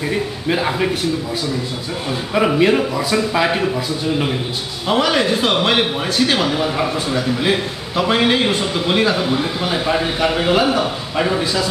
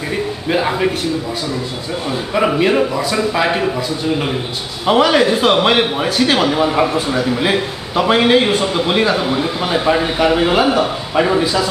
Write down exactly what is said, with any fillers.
फेरि मेरो आफ्नै किसिमको भर्सन हुनसक्छ तर मेरो भर्सन पार्टीको भर्सनसँग नमिल्नु सक्छ। उहाँले जस्तो मैले भने सिधै भन्ने उहाँले थर्ड प्रश्न राखेँ मैले तपाईँले यो शब्द बोलिरहेको भोलि तपाईँलाई पार्टीले कारवाही गर्ला नि त पार्टीको निष्ठा